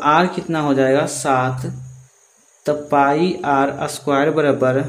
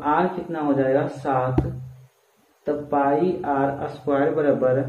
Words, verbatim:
are कितना हो जाएगा सात, तब पाई आर स्क्वायर बराबर